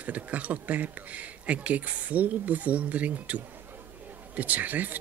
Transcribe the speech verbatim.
voor de kachelpijp en keek vol bewondering toe. De tsaref